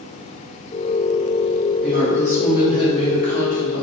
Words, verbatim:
The Artless woman had made a confidant